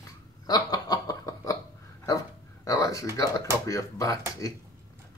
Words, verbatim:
I've, I've actually got a copy of Batty.